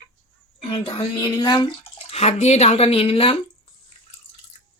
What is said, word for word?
ডাল নিয়ে নিলাম, হাত দিয়ে ডালটা নিয়ে নিলাম।